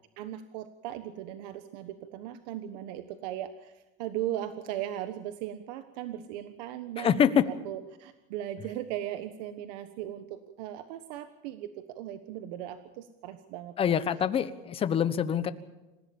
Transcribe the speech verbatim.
anak kota gitu dan harus ngambil peternakan di mana itu kayak, aduh aku kayak harus bersihin pakan, bersihin kandang, terus aku belajar kayak inseminasi untuk, eee, apa, sapi gitu Kak. Wah itu bener-bener aku tuh stres banget Oh Kak. iya Kak, tapi sebelum sebelum ke